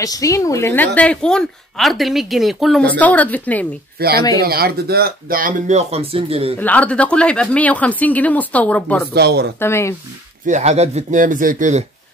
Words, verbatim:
عشرين واللي هناك ده يكون عرض ال مية جنيه كله مستورد فيتنامي. في عندنا العرض ده ده عامل مية وخمسين جنيه. العرض ده كله هيبقى ب مية وخمسين جنيه مستورد برضه. مستورد تمام. في حاجات فيتنامي زي كده